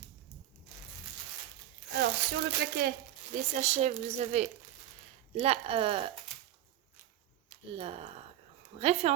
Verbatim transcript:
Alors, sur le paquet des sachets, vous avez la, euh, la référence